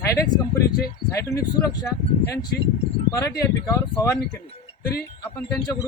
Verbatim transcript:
झायडेक्स कंपनीचे झायटोनिक सुरक्षा यांची पराठी या पिकावर फवारणी केली, तरी आपण त्यांच्याकडून